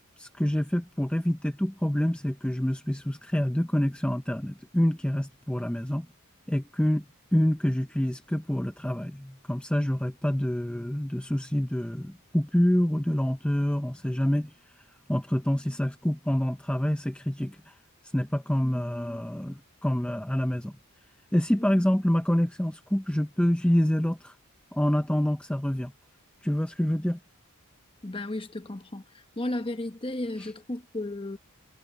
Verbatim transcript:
Ce que j'ai fait pour éviter tout problème, c'est que je me suis souscrit à deux connexions Internet, une qui reste pour la maison et qu'une une que j'utilise que pour le travail. Comme ça, j'aurai pas de, de soucis de coupure ou de lenteur, on ne sait jamais. Entre-temps, si ça se coupe pendant le travail, c'est critique. Ce n'est pas comme, euh, comme euh, à la maison. Et si par exemple ma connexion se coupe, je peux utiliser l'autre en attendant que ça revienne. Tu vois ce que je veux dire? Ben oui, je te comprends. Moi, la vérité, je trouve que